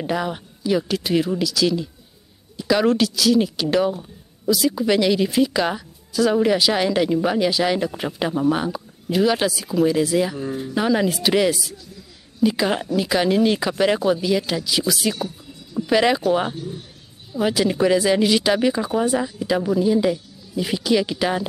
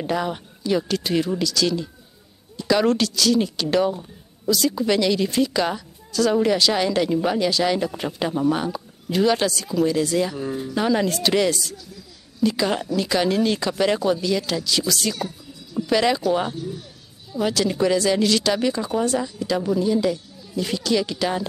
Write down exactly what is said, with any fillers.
dawa, hiyo kitu irudi chini. Ikarudi chini kidogo. Usiku penye ilifika, sasa ule ashaenda nyumbani, ashaenda kutafuta mamangu. Juu hata sikumuelezea. Mm. Naona ni stress. Nika nika nini ikapelekwa theater usiku. Kupelekwa, wacha nikuelezea, nilitabika kwanza, kitabu niende nifikie kitanda.